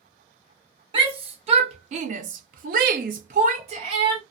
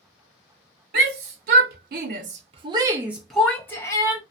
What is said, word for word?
Mister Penis, please point and